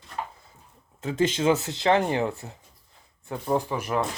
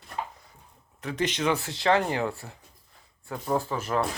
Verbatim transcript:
три тисячі за сичання оце. Це просто жах.